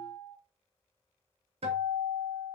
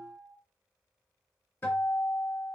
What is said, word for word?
(no speech)